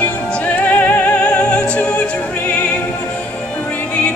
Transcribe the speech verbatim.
Dare to dream.